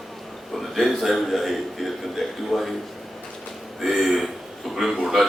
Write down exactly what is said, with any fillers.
पण जैन साहेब जे आहे ते अत्यंत ऍक्टिव्ह आहे. ते सुप्रीम कोर्टाचे